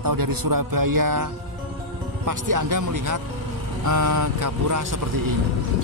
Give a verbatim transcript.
atau dari Surabaya, pasti Anda melihat uh, gapura seperti ini.